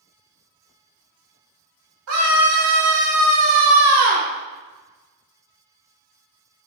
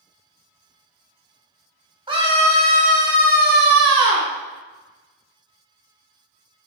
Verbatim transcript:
(no speech)